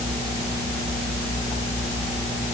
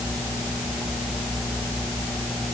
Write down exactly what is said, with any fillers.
(no speech)